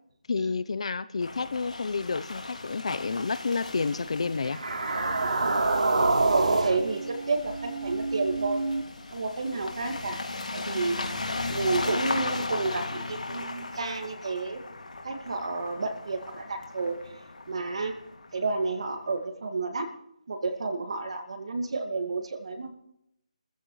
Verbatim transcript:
Thì thế nào? Thì khách không đi được xong khách cũng phải mất tiền cho cái đêm đấy à? Như thế thì rất tiếc là khách phải mất tiền thôi, không có cách nào khác cả. Thì mình cũng từng gặp những cái ca như thế, khách họ bận việc họ đã đặt rồi mà cái đoàn này họ ở cái phòng nó đắt, một cái phòng của họ là gần năm triệu đến bốn triệu mấy một